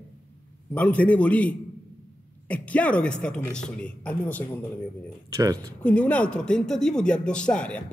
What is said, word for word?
manutenevo lì, è chiaro che è stato messo lì, almeno secondo le mie opinioni. Certo. Quindi un altro tentativo di addossare a